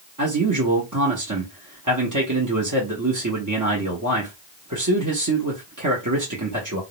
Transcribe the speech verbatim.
As usual, Coniston, having taken into his head that Lucy would be an ideal wife, pursued his suit with characteristic impetuosity.